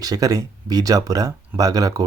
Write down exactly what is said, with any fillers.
ವೀಕ್ಷಕರೇ, ಬಿಜಾಪುರ, ಬಾಗಲಕೋಟೆ